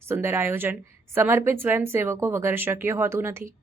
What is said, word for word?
સુંદર આયોજન સમર્પિત સ્વયંસેવકો વગર શક્ય હોતું નથી.